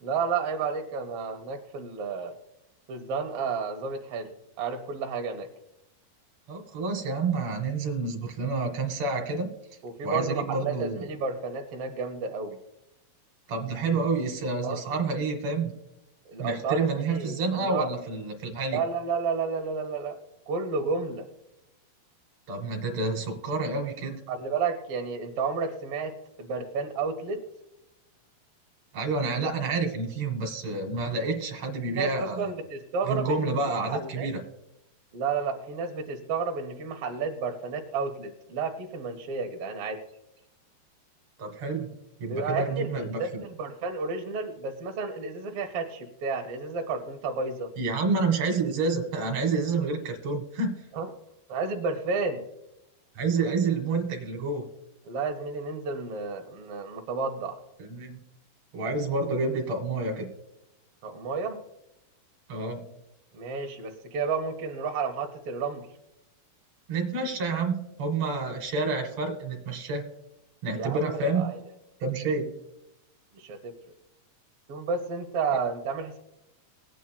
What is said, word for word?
لا لا عيب عليك، انا هناك في ال- في الزنقه ظابط حالي، عارف كل حاجه هناك. طب خلاص يا عم، هننزل نظبط لنا كام ساعة كده. وفي وعايز برضه اجيب محلات يا برضو. زميلي برفانات هناك جامده قوي. طب ده حلو قوي. اس- اه اسعارها ايه فاهم؟ الاسعار يا نحترم ان هي في زميلي الزنقة ولا لا في ال- في لا العالي؟ لا لا لا لا لا لا لا لا كله جمله. طب ما ده ده سكري قوي كده. خلي بالك يعني، انت عمرك سمعت برفان اوتلت؟ ايوه انا، لا انا عارف ان فيهم، بس ما لقيتش حد في ناس بيبيع. اصلا غير بتستغرب ان جملة في بقى، اعداد محلات. كبيرة. لا لا لا في ناس بتستغرب ان في محلات برفانات اوتلت، لا في في المنشيه يا جدعان عادي. طب حلو، يبقى بيبقى كده يا ابني نجيب م- ازازه برفيوم. البرفان اوريجينال، بس مثلا الازازه فيها خدش بتاع الازازه كرتونتها بايظه. يا عم انا مش عايز الازازة انا عايز الازازة من غير الكرتون. اه انا عايز البرفان. عايز عايز المنتج اللي جوه. لا يا زميلي ننزل ن- ن- نتبضع. فاهمني؟ وعايز برضه اجيب لي طقمايه كده. طب ميه. اه. ماشي، بس كده بقى ممكن نروح على محطه الرمل. نتمشى يا عم، هما شارع الفرق نتمشاه. يا نعتبرها عم فاهم. عادي، تمشية. مش هتفرق. شوف بس انت انت عامل حساب